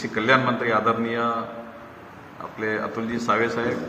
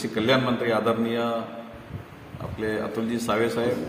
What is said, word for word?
कल्याण मंत्री आदरणीय आपले अतुलजी सावे साहेब,